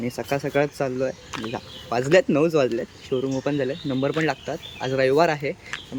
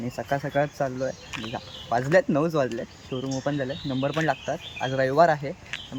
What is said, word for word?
आणि सकाळ सकाळच चाललो आहे. वाजल्यात नऊच वाजल्यात. शोरूम ओपन झालं, नंबर पण लागतात. आज रविवार आहे.